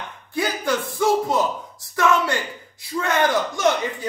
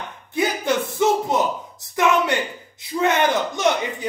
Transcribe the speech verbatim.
Get the Super Stomach Shredder. Look, if you